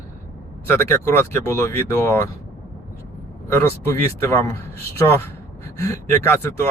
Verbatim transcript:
Це таке коротке було відео розповісти вам, що, яка ситуація.